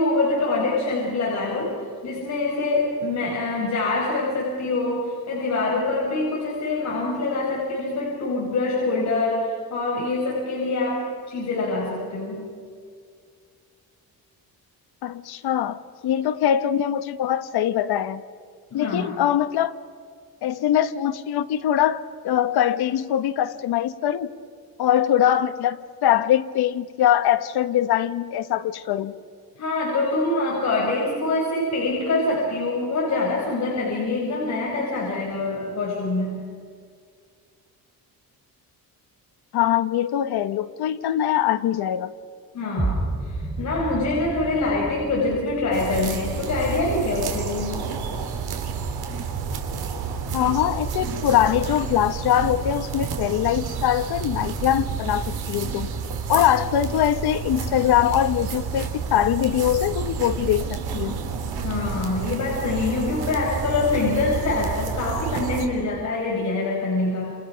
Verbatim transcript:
होगा तो toilet shelf लगा लो, जिसमें ऐसे जार्स रख सकती हो, या दीवारों पर भी कुछ ऐसे माउंट लगा सकते हो जिसमें टूथब्रश होल्डर और ये सब के लिए आप चीज़ें लगा सकते हो। अच्छा, ये तो खैर तुमने मुझे बहुत सही बताया। लेकिन अ, हाँ। मतलब ऐसे मैं सोच रही हूँ कि थोड़ा कर्टेन्स को भी कस्टमाइज करूँ और थोड़ा मतलब फैब्रिक पेंट या एब्स्ट्रैक्ट डिजाइन ऐसा कुछ करूँ। हाँ, तो तुम कर्टेन्स को ऐसे पेंट कर सकती हो, बहुत ज़्यादा सुंदर लगेंगे, एकदम नया टच आ जाएगा वॉशरूम में। हाँ, ये तो है, लुक तो एकदम नया आ ही जाएगा। हाँ ना, मुझे ना थोड़े लाइटिंग प्रोजेक्ट्स में ट्राई करने हैं, कुछ आइडिया है क्या उसके लिए? हाँ हाँ, ऐसे पुराने जो ग्लास जार होते हैं उसमें फेरी लाइट्स डालकर नाइट लैम्प बना सकती हो तुम। और आजकल तो ऐसे इंस्टाग्राम और यूट्यूब पे इतनी सारी वीडियोस है, तुम वो भी देख सकती हो। हाँ, ये बात सही है, यूट्यूब पे आजकल और Pinterest पे आजकल काफ़ी कंटेंट मिल जाता है ये डी आई वाई करने का।